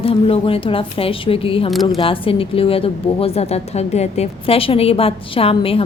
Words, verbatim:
हम लोगों ने थोड़ा फ्रेश हुए क्योंकि हम लोग रात से निकले हुए तो बहुत ज़्यादा थक गए थे। फ्रेश होने के बाद शाम में हम